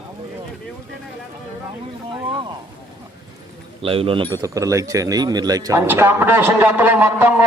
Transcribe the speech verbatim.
లైవ్లో ఉన్న ప్రతి ఒక్కరు లైక్ చేయండి. మీరు లైక్ చేయండి.